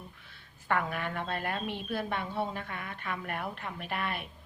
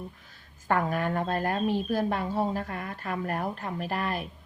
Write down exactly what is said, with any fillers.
สั่งงานเอาไปแล้วมีเพื่อนบางห้องนะคะทำแล้วทำไม่ได้